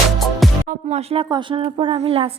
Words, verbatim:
সব মশলা কষানোর পর আমি লাস্ট